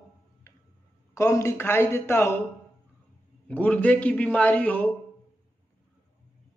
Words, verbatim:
कम दिखाई देता हो, गुर्दे की बीमारी हो,